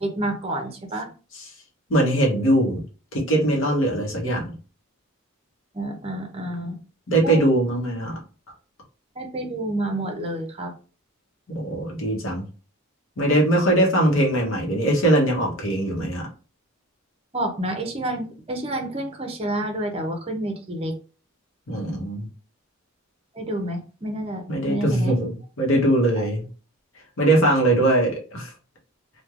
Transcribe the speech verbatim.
เอ็กมาก่อนใช่ปะเหมือนเห็นอยู่ทิกเก็ตเมลอนหรืออะไรสักอย่างอ่าอ่าอ่าได้ไปดูมั้งไหมอ่ะได้ไปดูมาหมดเลยครับโอ้ดีจังไม่ได้ไม่ค่อยได้ฟังเพลงใหม่ๆเดี๋ยวนี้เอชรันยังออกเพลงอยู่ไหมอ่ะออกนะเอชิรันเอชิรันขึ้นโคเชล่าด้วยแต่ว่าขึ้นเวทีเล็กอืมได้ดูไหมไม่น่าจะไม่ได้ดูไม่ได้ดูเลย ไม่ได้ฟังเลยด้วย